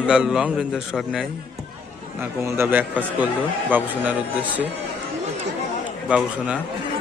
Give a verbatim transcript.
Long রেঞ্জের shot নেয় না, কোমলদা ব্যাক পাস করলো বাবুসোনার উদ্দেশ্যে। বাবুসোনা